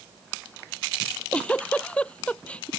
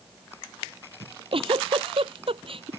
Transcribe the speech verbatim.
(no speech)